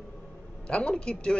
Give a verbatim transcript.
I'm going to keep doing